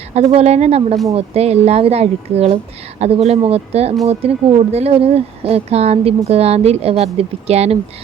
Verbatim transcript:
അതുപോലെ തന്നെ നമ്മുടെ മുഖത്തെ എല്ലാവിധ അഴുക്കുകളും അതുപോലെ മുഖത്ത് മുഖത്തിന് കൂടുതൽ ഒരു കാന്തി മുഖകാന്തി വർദ്ധിപ്പിക്കാനും